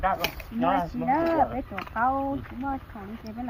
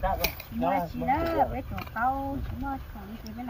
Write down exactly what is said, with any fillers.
Đó, chỉ đó với tổ câu chỉ mất còn cái bên